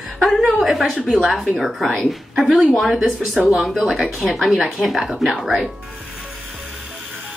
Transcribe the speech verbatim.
I don't know if I should be laughing or crying. I really wanted this for so long though, like I can't, I mean I can't back up now, right?